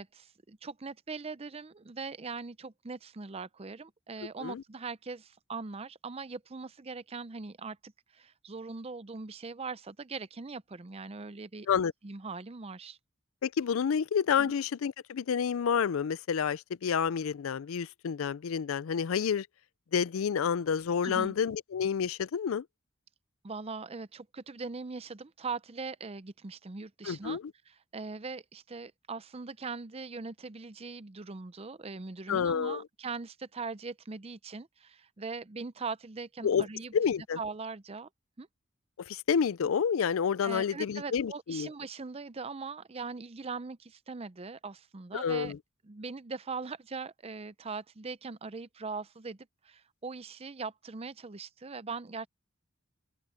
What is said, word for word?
Evet, çok net belli ederim ve, yani, çok net sınırlar koyarım. Hı Eee, o hı. noktada herkes anlar ama yapılması gereken, hani, artık zorunda olduğum bir şey varsa da gerekeni yaparım. Yani, öyle bir Anladım. şeyim, hâlim var. Peki, bununla ilgili daha önce yaşadığın kötü bir deneyim var mı? Mesela, işte, bir amirinden, bir üstünden, birinden, hani, hayır dediğin anda Hı hı. zorlandığın bir deneyim yaşadın mı? Valla, evet, çok kötü bir deneyim yaşadım. Tatile, eee, gitmiştim yurt Hı dışına, hı. eee, ve, işte, aslında kendi yönetebileceği bir durumdu, eee, müdürümün ama Ha. kendisi de tercih etmediği için ve beni tatildeyken Bu arayıp ofiste miydi? defalarca Hı? Ofiste miydi o? Yani, oradan Eee, evet, evet, halledebileceğin bir o şey mi? işin başındaydı ama, yani, ilgilenmek istemedi aslında ve Hımm. beni defalarca, eee, tatildeyken arayıp rahatsız edip o işi yaptırmaya çalıştı ve ben ger